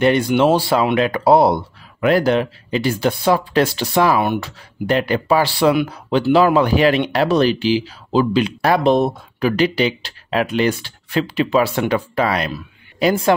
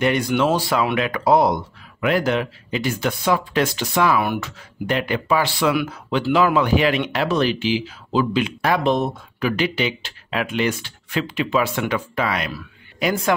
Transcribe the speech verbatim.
there is no sound at all. Rather, it is the softest sound that a person with normal hearing ability would be able to detect at least fifty percent of time. In some